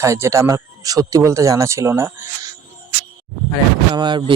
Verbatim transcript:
খায়, যেটা আমার সত্যি বলতে জানা ছিল না। আর এখন আমার